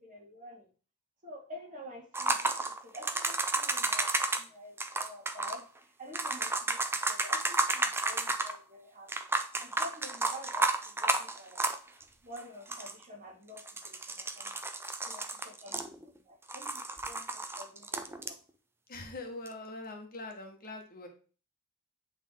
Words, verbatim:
when I'm running. So anytime I see it, I actually feel like oh God, I don't know what to do. I actually feel very, very, very happy. And definitely one of the one of tradition I'd love to do for my family. So I want to check out the like thank you so much for this. Well, well, I'm glad. I'm glad.